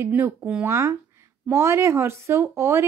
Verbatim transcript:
इब्नु कुआं, मौर्य हर्षौ और